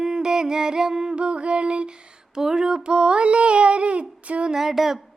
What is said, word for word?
എൻ്റെ ഞരമ്പുകളിൽ പുഴു പോലെ അരിച്ചു നട